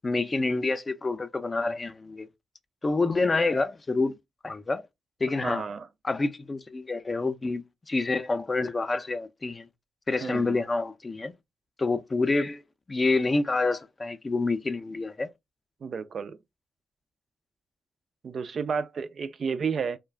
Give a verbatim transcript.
Make in India से product बना रहे होंगे, तो वो दिन आएगा, जरूर आएगा। लेकिन हाँ, अभी तो तुम सही कह रहे हो कि चीजें कंपोनेंट्स बाहर से आती हैं, फिर असेंबल यहाँ होती हैं, तो वो पूरे ये नहीं कहा जा सकता है कि वो मेक इन इंडिया है। बिल्कुल। दूसरी बात एक ये भी है